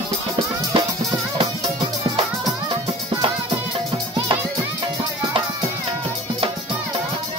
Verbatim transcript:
(no speech)